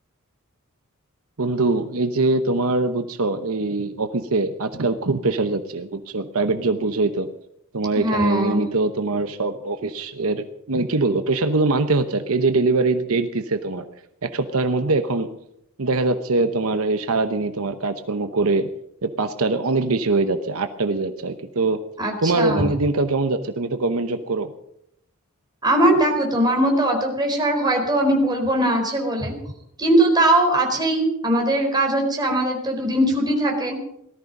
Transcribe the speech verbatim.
বন্ধু, এই যে তোমার বুঝছো, এই অফিসে আজকাল খুব প্রেশার যাচ্ছে বুঝছো। প্রাইভেট জব বুঝোই তো। তোমার এখানে হ্যাঁ। নিয়মিত তোমার সব অফিস এর মানে কি বলবো, প্রেশার গুলো মানতে হচ্ছে আর কি। এই যে ডেলিভারি ডেট দিছে তোমার এক সপ্তাহের মধ্যে, এখন দেখা যাচ্ছে তোমার এই সারাদিনই তোমার কাজকর্ম করে এ পাঁচটার অনেক বেশি হয়ে যাচ্ছে, আটটা বেজে যাচ্ছে আর কি। তো তোমার আচ্ছা, মানে দিনকাল কেমন যাচ্ছে? তুমি তো গভর্নমেন্ট জব করো। আমার দেখো তোমার মতো অত প্রেশার হয়তো আমি বলবো না আছে বলে, কিন্তু তাও আছেই। আমাদের কাজ হচ্ছে, আমাদের তো দুদিন ছুটি থাকে,